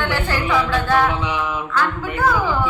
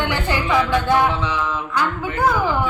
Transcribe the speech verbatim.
message problem ಅಂದ್ಬಿಟ್ಟು